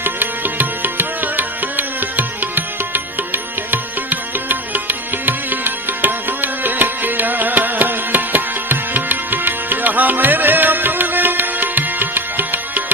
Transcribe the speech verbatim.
यहाँ मेरे